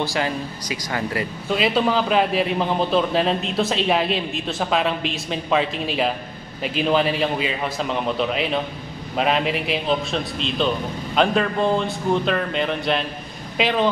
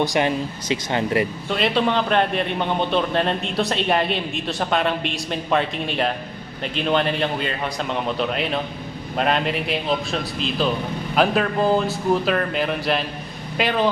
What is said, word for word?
one thousand six hundred. So eto mga brother, yung mga motor na nandito sa ilalim, dito sa parang basement parking nila, na ginawa na nilang warehouse ng mga motor. Ayun o, marami rin kayong options dito. Underbone, scooter, meron dyan. Pero